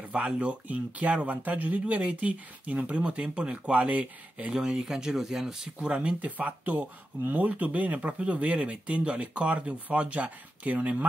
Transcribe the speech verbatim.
Vallo in chiaro vantaggio di due reti in un primo tempo nel quale eh, gli uomini di Cangelosi hanno sicuramente fatto molto bene il proprio dovere, mettendo alle corde un Foggia che non è mai